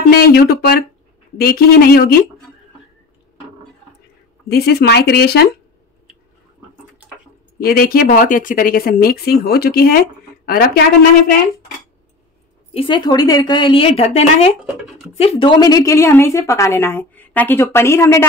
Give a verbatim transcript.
आपने यूट्यूब पर देखी ही नहीं होगी। This is my creation. ये देखिए बहुत ही अच्छी तरीके से मिक्सिंग हो चुकी है। और अब क्या करना है फ्रेंड्स, इसे थोड़ी देर के लिए ढक देना है। सिर्फ दो मिनट के लिए हमें इसे पका लेना है, ताकि जो पनीर हमने